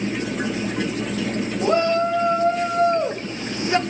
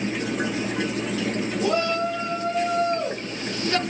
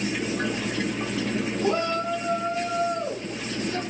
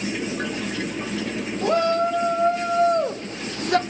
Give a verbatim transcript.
Woo!